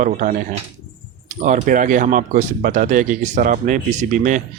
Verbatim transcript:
उठाने हैं। और फिर आगे हम आपको बताते हैं कि किस तरह अपने पीसीबी में